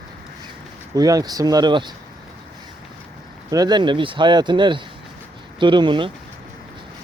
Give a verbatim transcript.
Uyan kısımları var. Bu nedenle biz hayatın her durumunu